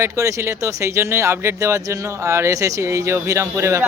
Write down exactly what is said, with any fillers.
invite করেছিলে তো সেই জন্যই আপডেট দেওয়ার জন্য আর এসেছি এই যে অভিরামপুরে ব্যাপার